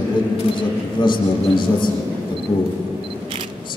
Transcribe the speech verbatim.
Вот за прекрасную организацию такого